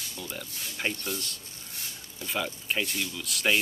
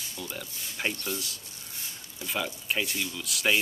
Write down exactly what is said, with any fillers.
all their papers. In fact, Katie stayed